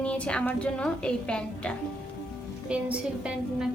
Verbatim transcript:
নিয়েছি আমার জন্য এই প্যান্টটা, পেন্সিল প্যান্ট না